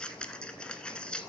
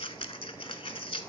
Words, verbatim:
(no speech)